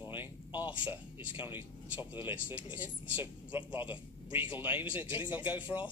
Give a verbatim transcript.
Morning. Arthur is currently top of the list. It it's is. It's a rather regal name, isn't it? Do you think they'll go for Arthur?